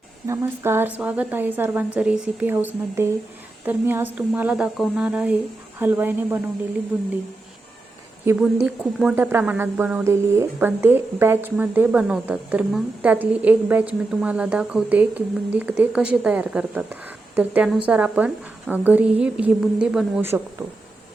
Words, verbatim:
नमस्कार, स्वागत आहे सर्वांचं रेसिपी हाऊसमध्ये. तर मी आज तुम्हाला दाखवणार आहे हलव्याने बनवलेली बुंदी. ही बुंदी खूप मोठ्या प्रमाणात बनवलेली आहे, पण ते बॅचमध्ये बनवतात. तर मग त्यातली एक बॅच मी तुम्हाला दाखवते की बुंदी ते कसे तयार करतात. तर त्यानुसार आपण घरीही ही बुंदी बनवू शकतो.